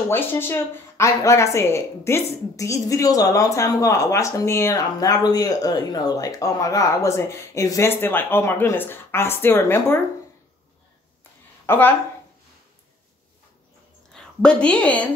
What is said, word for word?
situationship. I like I said, this these videos are a long time ago. I watched them then. I'm not really uh, you know, like, oh my god, I wasn't invested, like, oh my goodness. I still remember. Okay. But then